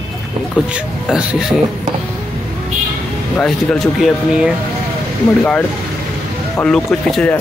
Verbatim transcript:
कुछ ऐसे से गाइस निकल चुकी है अपनी ये मडगार्ड और लुक कुछ पीछे जैसा